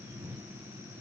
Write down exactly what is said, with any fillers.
(no speech)